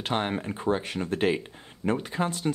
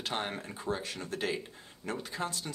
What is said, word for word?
time and correction of the date. Note the constant